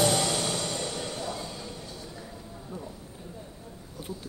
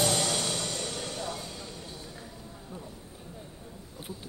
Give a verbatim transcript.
なんかあ撮ってる。